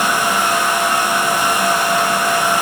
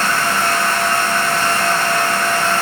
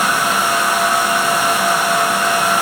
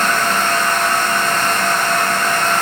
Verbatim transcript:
(no speech)